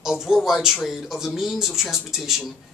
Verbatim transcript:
of worldwide trade of the means of transportation